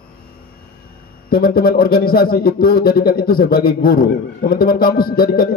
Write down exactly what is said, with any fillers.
Teman-teman organisasi itu jadikan itu sebagai guru. Teman-teman kampus jadikan